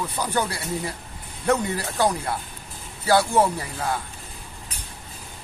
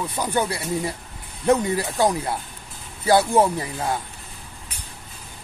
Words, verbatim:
စောင့်ရှောက်တဲ့အနေနဲ့လုပ်နေတဲ့အကောင့်တွေကဆရာဦးအောင်မြိုင်က